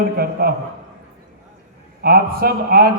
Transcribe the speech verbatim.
करता हूं। आप सब आज